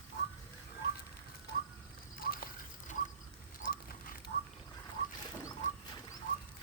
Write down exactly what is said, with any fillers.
(no speech)